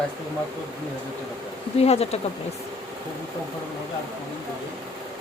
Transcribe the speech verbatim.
দুই হাজার টাকা প্রাইস। খুবই কমফোর্টেবল হবে আর খুবই